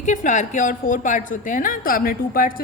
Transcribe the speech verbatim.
ठीक है, फ्लावर के और फोर पार्ट्स होते हैं ना, तो आपने टू पार्ट्स